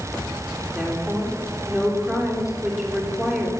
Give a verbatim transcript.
Therefore, no crimes which require